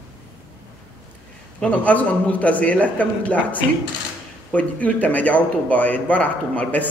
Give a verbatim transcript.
Mondom, azon múlt az életem, úgy látszik, hogy ültem egy autóba, egy barátommal beszélni,